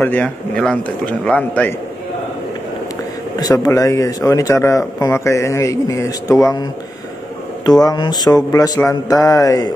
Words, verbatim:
ya, ini lantai, tulisan lantai. Terus apa lagi guys? Oh, ini cara pemakaiannya kayak gini guys. Tuang tuang sebelas lantai.